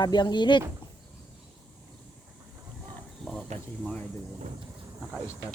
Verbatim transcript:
Sabi ang init. Baka kasi mga idol, naka-start